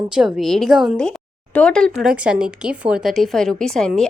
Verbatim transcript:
మంచిగా వేడిగా ఉంది. టోటల్ ప్రొడక్ట్స్ అన్నిటికీ ఫోర్ థర్టీ ఫైవ్ రూపీస్ అయింది.